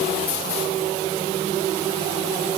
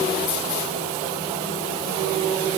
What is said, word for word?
(no speech)